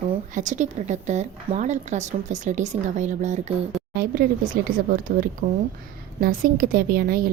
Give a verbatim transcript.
H D protector model class room facilities இங்கே அவைலபிளாக இருக்குது. லைப்ரரி ஃபெசிலிட்டிஸை பொறுத்த வரைக்கும் நர்சிங்க்கு தேவையான